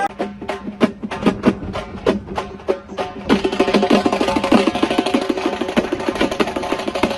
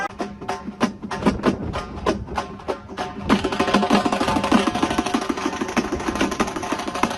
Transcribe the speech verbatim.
(no speech)